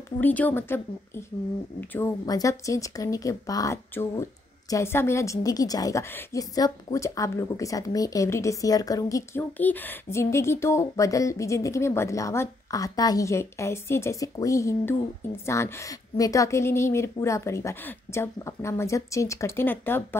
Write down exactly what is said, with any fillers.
पूरी जो मतलब जो मज़हब चेंज करने के बाद जो जैसा मेरा ज़िंदगी जाएगा, ये सब कुछ आप लोगों के साथ मैं एवरीडे शेयर करूँगी, क्योंकि ज़िंदगी तो बदल ज़िंदगी में बदलाव आता ही है। ऐसे जैसे कोई हिंदू इंसान, मैं तो अकेली नहीं, मेरे पूरा परिवार जब अपना मज़हब चेंज करते ना तब